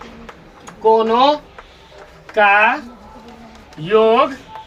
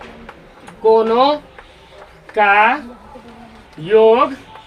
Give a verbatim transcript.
कोनो का योग